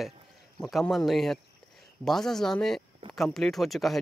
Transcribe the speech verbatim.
मुकम्मल नहीं है। बाज़ अज़ला में कंप्लीट हो चुका है